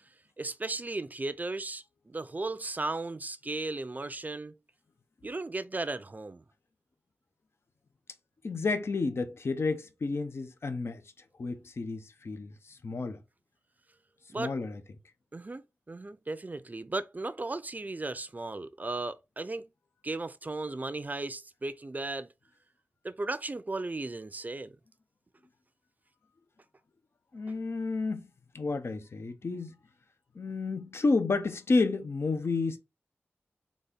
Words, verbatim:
Especially in theaters, the whole sound, scale, immersion, you don't get that at home. Exactly, the theater experience is unmatched. Web series feel smaller, But smaller, I think. mm-hmm, mm-hmm, definitely. But not all series are small. Uh, I think Game of Thrones, Money Heist, Breaking Bad, the production quality is insane. Mm, what I say, it is mm, true, but still, movies